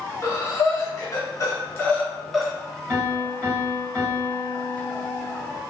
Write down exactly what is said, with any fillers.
(no speech)